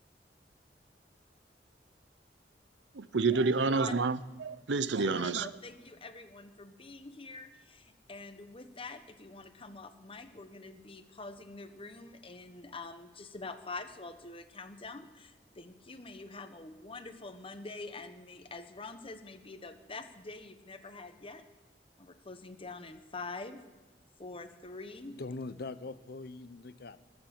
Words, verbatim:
Would you do the honors, Mom? Please do the honors. Thank you, everyone, for being here. And with that, if you want to come off mic, we're going to be pausing the room in um, just about five, so I'll do a countdown. Thank you. May you have a wonderful Monday, and may, as Ron says, may be the best day you've never had yet. And we're closing down in five, four, three. Don't let the dog go in the gap.